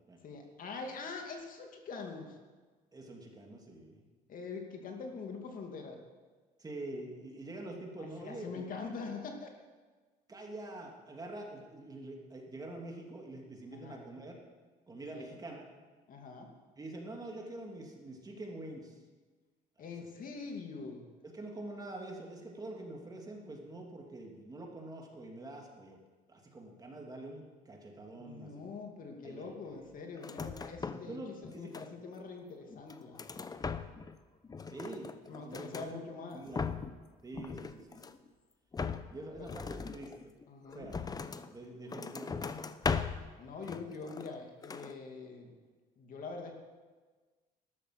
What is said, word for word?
Sí, ay, ah, esos son chicanos. Eh, son chicanos, sí. Eh, que cantan con Grupo Frontera. Sí, y, y llegan los tipos, ¿no? Así, así me Oye, encanta. calla, agarra, le- le- le- llegaron a México y les, les invitan a Ajá, comer comida sí, mexicana. ajá. Y dicen, no, no, yo quiero mis, mis chicken wings. Ah, ¿En dices, serio? es que no como nada de eso, es que todo lo que me ofrecen, pues no, porque pues, no lo conozco y me da asco. Yo, así como ganas de darle un cachetadón, así. No, pero qué Calla. loco, en serio. Eso Tú de hecho no, se, me parece un tema re interesante. sí, Me gustaría saber mucho más. sí, sí, sí, sí. Y esa, esa parte es triste. O sea, Ajá. de, de- de- No, yo, yo mira, eh, yo la verdad